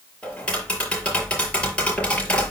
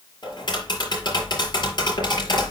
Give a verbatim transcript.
(no speech)